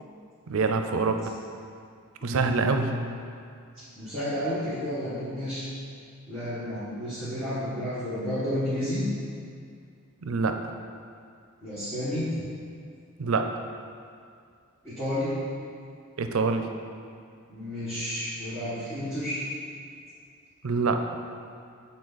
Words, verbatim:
بيلعب في أوروبا. وسهل أوي. وسهل قوي، انت كده غلط، ماشي. لاعب مع... لسه بيلعب وبيلعب في اوروبا، الدوري الانجليزي؟ لا. الاسباني؟ لا. ايطالي؟ إيطالي. مش بيلعب في انتر؟ لا.